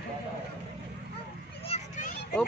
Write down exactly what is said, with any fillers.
Oh.